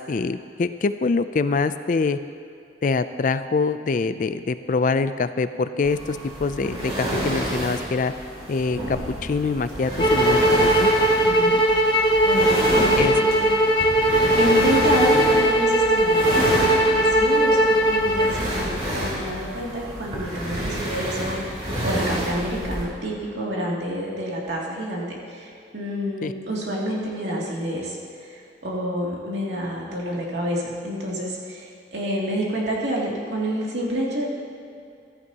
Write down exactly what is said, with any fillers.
eh, ¿qué qué fue lo que más te te atrajo de de de probar el café? ¿Por qué estos tipos de de café que mencionabas que era, eh, capuchino y macchiato, si no me equivoco? ¿Por qué esos? Intenta darle ese seguimiento, porque si uno los cotidianos se te das cuenta que cuando me preguntas si debe ser o el café americano típico grande de la taza gigante, Sí. mm, usualmente me da acidez o me da dolor de cabeza. Entonces, eh, me di cuenta que, al- con el simple hecho